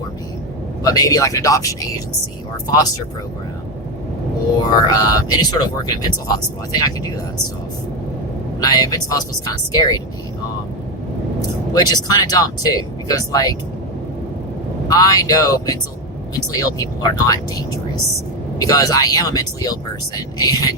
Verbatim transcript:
fourteen, but maybe like an adoption agency or a foster program or um, any sort of work in a mental hospital. I think I could do that stuff. And I, a mental hospital is kind of scary to me, um, which is kind of dumb too, because like I know mental mentally ill people are not dangerous because I am a mentally ill person, and